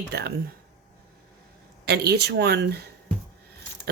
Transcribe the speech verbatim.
them. And each one